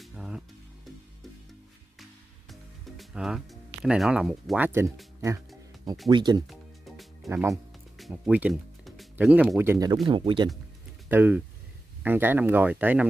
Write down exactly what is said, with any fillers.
Đó. Đó. Cái này nó là một quá trình nha, một quy trình làm bông, một quy trình chuẩn theo một quy trình và đúng theo một quy trình, từ ăn trái năm rồi tới năm